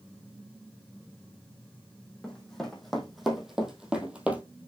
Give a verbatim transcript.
(no speech)